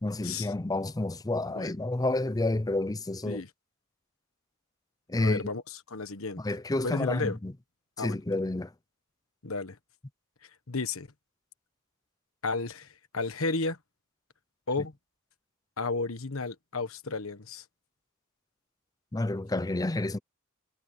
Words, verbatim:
No, sí, sí, vamos como suave, vamos a ver el viaje, pero listo, eso. Sí. A ver, Eh, vamos con la a siguiente. ver, ¿qué busca Bueno, más si la la leo. gente? Ah, Sí, sí, bueno, la de dale. Dice, Al Algeria o Aboriginal Australians. No, yo creo que Algeria, Algeria es